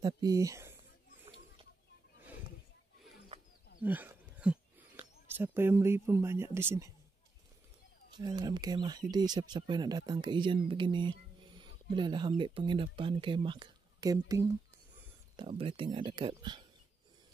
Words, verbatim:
tapi nah, siapa yang beli pun banyak di sini dalam kemah. Jadi siapa-siapa yang nak datang ke Ijen begini bolehlah ambil penginapan kemah camping, tak boleh tinggal dekat